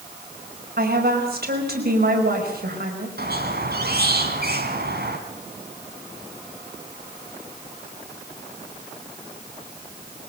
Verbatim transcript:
I have asked her to be my wife, Your Highness.